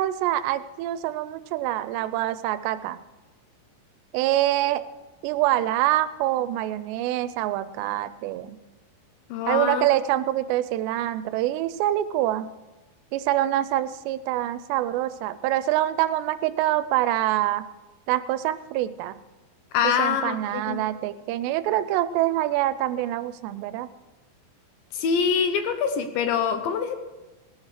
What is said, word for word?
O sea, aquí usamos mucho la, la guasacaca. Eh, igual ajo, mayonesa, aguacate. Algunos que Ah, le echan un poquito de cilantro y se licúa. Y sale una salsita sabrosa. Pero eso lo untamos más que todo para las cosas fritas. Que sea ah, ok. empanada, pequeña. Yo creo que ustedes allá también la usan, ¿verdad? Sí, yo creo que sí, pero ¿cómo dices?